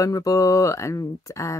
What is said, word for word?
vulnerable and um